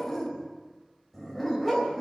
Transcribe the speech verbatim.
(no speech)